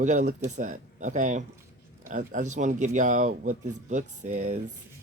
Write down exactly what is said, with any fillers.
We're gonna look this up, okay? I, I just want to give y'all what this book says.